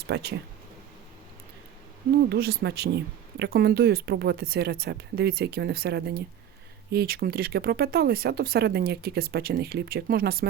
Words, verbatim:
з печі. Ну, дуже смачні. Рекомендую спробувати цей рецепт. Дивіться, які вони всередині. Яєчком трішки пропиталися, а то всередині, як тільки спечений хлібчик. Можна сметану.